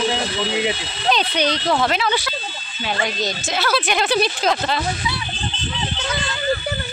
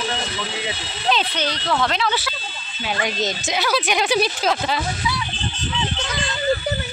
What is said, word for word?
সেই হবে না অনুষ্ঠান মেলার গেট ছেলে মিথ্যে কথা।